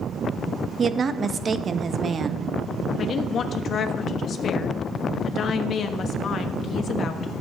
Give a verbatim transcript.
He had not mistaken his man. I didn't want to drive her to despair. A dying man must mind what he is about.